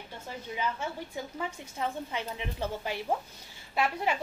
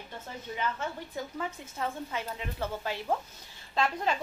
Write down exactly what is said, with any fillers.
গছৰ জোৰা হয় with silk mark six thousand five hundred লব পাৰিব তাৰপিছত